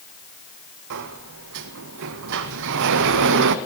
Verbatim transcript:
(no speech)